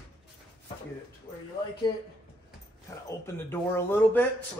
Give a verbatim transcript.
Get it to where you like it. Kind of open the door a little bit so